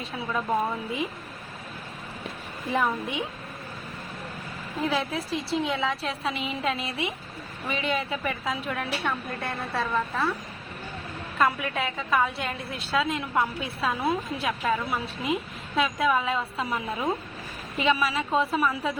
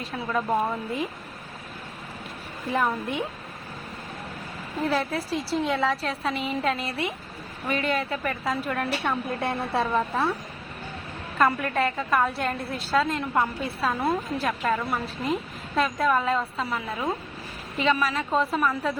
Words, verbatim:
Combination కూడా బాగుంది, ఇలా ఉంది. ఇదైతే స్టిచ్చింగ్ ఎలా చేస్తాను ఏంటి అనేది వీడియో అయితే పెడతాను చూడండి. కంప్లీట్ అయిన తర్వాత, కంప్లీట్ అయ్యాక కాల్ చేయండి సిస్టర్, నేను పంపిస్తాను అని చెప్పారు మనిషిని, లేకపోతే వాళ్ళే వస్తామన్నారు. ఇక మన కోసం అంత